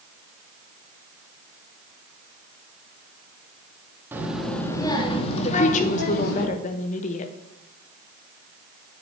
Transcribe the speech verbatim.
The creature was little better than an idiot.